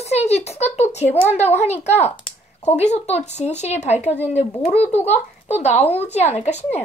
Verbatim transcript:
스트레인지 투가 또 개봉한다고 하니까 거기서 또 진실이 밝혀지는데 모르도가 또 나오지 않을까 싶네요.